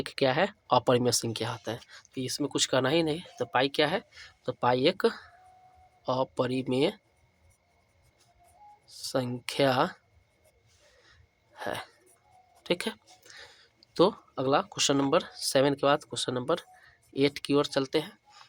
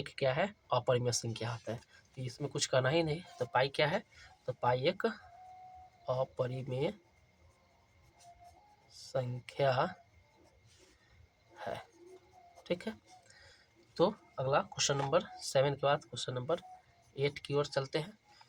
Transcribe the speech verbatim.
क्या है, अपरिमेय संख्या होता है, तो इसमें कुछ करना ही नहीं। तो पाई क्या है, तो पाई एक अपरिमेय संख्या है। ठीक है, तो अगला क्वेश्चन नंबर सेवन के बाद क्वेश्चन नंबर एट की ओर चलते हैं।